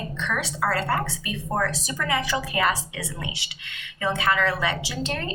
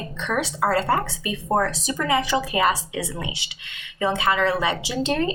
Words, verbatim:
cursed artifacts before supernatural chaos is unleashed. You'll encounter legendary